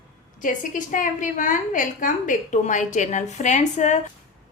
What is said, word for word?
Jai Shri Krishna everyone, welcome back to my channel. Friends,